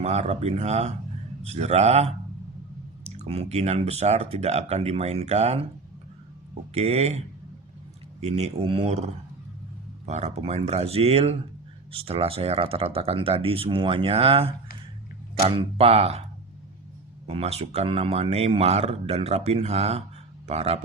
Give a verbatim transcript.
Rapinha cedera, kemungkinan besar tidak akan dimainkan. Oke, ini umur para pemain Brazil. Setelah saya rata-ratakan tadi semuanya tanpa memasukkan nama Neymar dan Rapinha, para